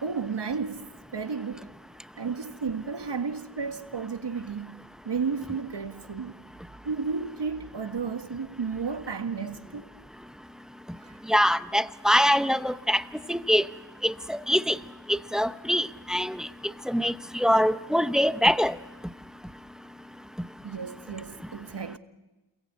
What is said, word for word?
Oh, nice. Very good. And this simple habit spreads positivity when you feel grateful. You will treat others with more kindness too. Yeah, that's why I love uh, practicing it. It's uh, easy, it's uh, free, and it uh, makes your whole day better. Yes, yes, exactly.